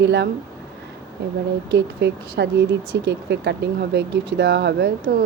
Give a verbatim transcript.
দিলাম। এবারে cake fake সাজিয়ে দিচ্ছি, কেক ফেক কাটিং হবে, গিফট দেওয়া হবে। তো